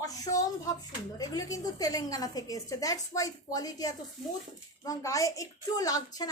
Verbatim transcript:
অসম্ভব সুন্দর। এগুলো কিন্তু তেলেঙ্গানা থেকে এসছে, দ্যাটস ওয়াই কোয়ালিটি এত স্মুথ এবং গায়ে একটুও লাগছে না।